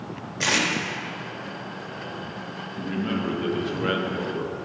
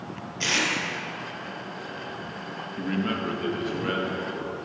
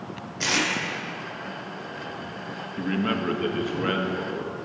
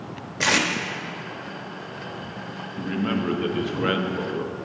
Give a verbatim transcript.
He remembered that his grandfather